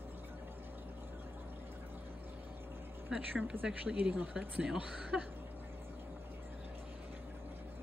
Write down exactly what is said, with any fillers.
That shrimp is actually eating off that snail.